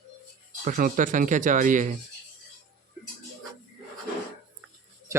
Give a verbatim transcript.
प्रश्न उत्तर संख्या चार ये है।